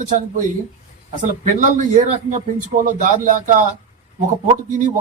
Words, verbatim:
చనిపోయి అసలు పిల్లల్ని ఏ రకంగా పెంచుకోవాలో దారి లేక ఒక పూట తిని